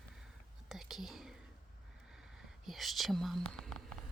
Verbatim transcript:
Отакий є ще мама.